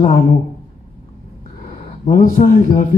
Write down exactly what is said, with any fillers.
Lano. Ma lo sai che alla fine